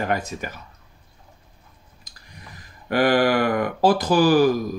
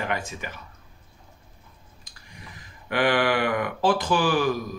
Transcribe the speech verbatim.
et cetera. Euh, autre